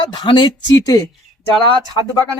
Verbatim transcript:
ধানের চিটে যারা ছাদ বাগানে